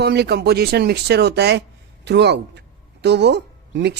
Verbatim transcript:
normally composition mixture होता है through out, तो वो मिक्स